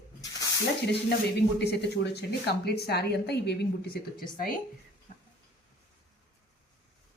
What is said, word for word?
ఇలా చిన్న చిన్న వేవింగ్ బుట్టీస్ అయితే చూడొచ్చండి. కంప్లీట్ శారీ అంతా ఈ వేవింగ్ బుట్టీస్ అయితే వచ్చేస్తాయి.